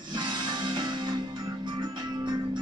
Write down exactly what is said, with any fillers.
(no speech)